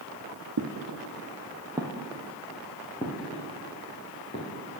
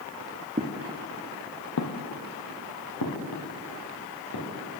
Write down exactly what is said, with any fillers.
(no speech)